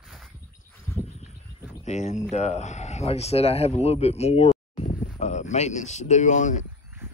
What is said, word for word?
And uh, like I said, I have a little bit more uh, maintenance to do on it.